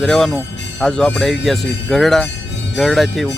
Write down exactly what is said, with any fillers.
રહેવાનું. આજો આપણે આવી ગયા છીએ ગરડા. ગરડાથી